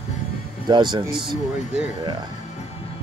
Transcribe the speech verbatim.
Dozens. Eight people right there. Yeah.